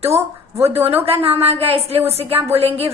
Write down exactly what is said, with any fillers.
तो वो दोनों का नाम आ गया, इसलिए उसे क्या बोलेंगे,